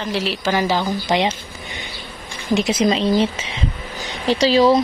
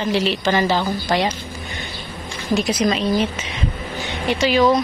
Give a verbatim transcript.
Ang liliit pa ng dahon, payat. Hindi kasi mainit. Ito yung